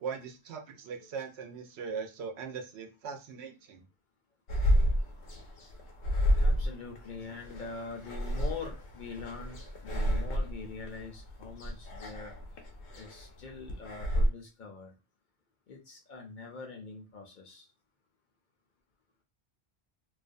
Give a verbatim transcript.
why these topics like science and mystery are so endlessly fascinating. Absolutely, and uh, the more we learn, the more we realize how much there is still uh, to discover. It's a never ending process.